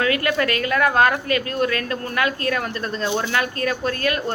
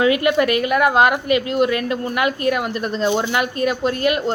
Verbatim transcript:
வீட்டில் இப்போ ரெகுலராக வாரத்தில் எப்படி ஒரு ரெண்டு மூணு நாள் கீரை வந்துடுதுங்க. ஒரு நாள் கீரை பொரியல், ஒரு